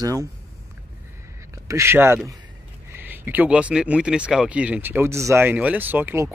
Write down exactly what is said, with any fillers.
Caprichado. E o que eu gosto muito nesse carro aqui, gente, é o design. Olha só que loucura.